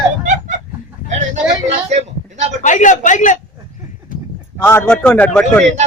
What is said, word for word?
పట్టుకోండి అటు పట్టుకోండి